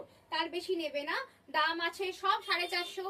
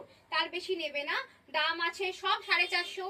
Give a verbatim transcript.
তার বেশি নেবে না। দাম আছে সব সাড়ে চারশো